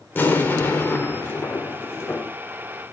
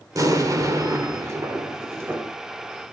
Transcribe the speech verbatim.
(no speech)